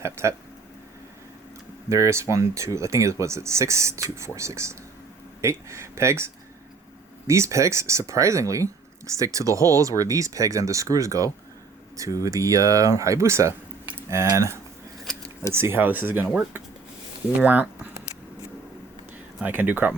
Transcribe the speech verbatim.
Tap, tap. There's one, two, I think it was it six, two, four, six, eight pegs. These pegs, surprisingly, stick to the holes where these pegs and the screws go to the uh, Hayabusa. And let's see how this is going to work. I can do crop